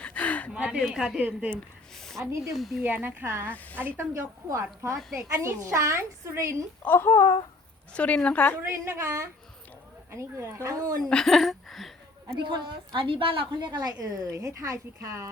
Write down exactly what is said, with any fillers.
มาดื่มค่ะดื่มดื่มอันนี้ดื่มเบียร์นะคะอันนี้ต้องยกขวดเพราะเด็กอันนี้ช้างสุรินทร์โอ้โหสุรินทร์นะคะสุรินทร์นะคะอันนี้คืออะไรองุ่นอันนี้คนอันนี้บ้านเราเขาเรียกอะไรเอ่ยให้ทายสิคะ